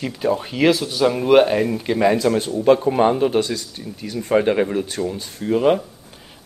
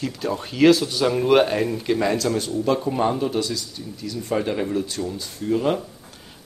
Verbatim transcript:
gibt auch hier sozusagen nur ein gemeinsames Oberkommando, das ist in diesem Fall der Revolutionsführer.